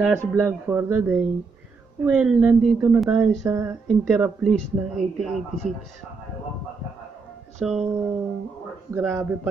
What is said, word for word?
Last vlog for the day. Well, nandito na tayo sa Interrupt list ng eighty eighty-six. So, grabe pa.